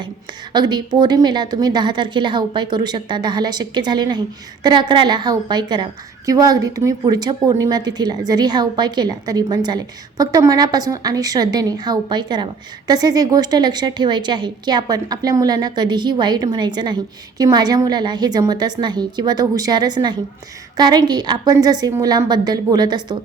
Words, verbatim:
आहे. अगदी पौर्णिमेला तुम्ही दहा तारखेला हा उपाय करू शकता. दहाला शक्य झाले नाही तर अकराला हा उपाय करा किंवा अगदी तुम्ही पुढच्या पौर्णिमा तिथीला जरी हा उपाय केला तरी पण चालेल. फक्त मनापासून आणि श्रद्धेने हा उपाय करावा. तसेच एक गोष्ट लक्षात ठेवायची आहे की आपण आपल्या मुलांना कधीही वाईट म्हणायचं नाही की माझ्या मुलाला हे जमतच नाही किंवा तो हुशारच नाही. कारण की आपण जसे मुलांबद्दल बोलत असतो